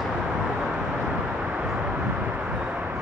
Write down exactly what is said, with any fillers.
(no speech)